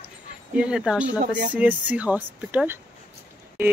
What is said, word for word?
ये है दार्चुला का सी एस सी हॉस्पिटल।